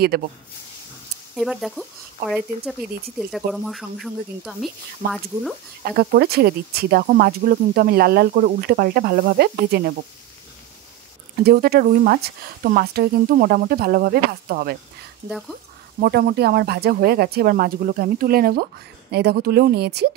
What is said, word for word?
দিয়ে দেবো। এবার দেখো কড়াই তেল চাপিয়ে দিয়েছি, তেলটা গরম হওয়ার সঙ্গে সঙ্গে কিন্তু আমি মাছগুলো এক এক করে ছেড়ে দিচ্ছি। দেখো মাছগুলো কিন্তু আমি লাল লাল করে উল্টে পাল্টে ভালোভাবে ভেজে নেব। যেহেতু এটা রুই মাছ, তো মাছটাকে কিন্তু মোটামুটি ভালোভাবে ভাজতে হবে। দেখো মোটামুটি আমার ভাজা হয়ে গেছে, এবার মাছগুলোকে আমি তুলে নেব। এই দেখো তুলেও নিয়েছি।